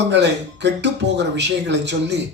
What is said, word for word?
கெட்டு போகிற விஷயங்களை சொல்லி